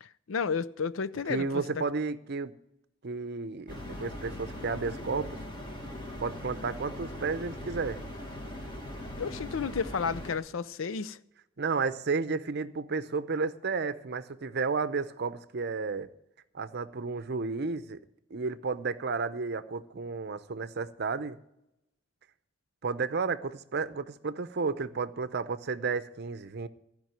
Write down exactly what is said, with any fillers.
Não, eu tô, eu tô entendendo o Que que você você tá. pode, que, que eu conheço pessoas que abrem as copas, pode plantar quantos pés eles quiser. Oxi, tu não tinha falado que era só seis? Não, é seis definido por pessoa pelo S T F, mas se eu tiver o habeas corpus que é assinado por um juiz e ele pode declarar de acordo com a sua necessidade, pode declarar quantas, pe- quantas plantas for, que ele pode plantar, pode ser dez, quinze, vinte.